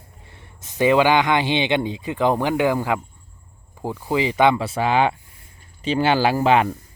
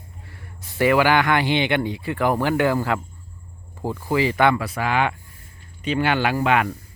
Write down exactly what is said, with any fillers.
เสวนาห้าเฮกันอีกคือเก่าเหมือนเดิมครับพูดคุยตามภาษาทีมงานหลังบ้าน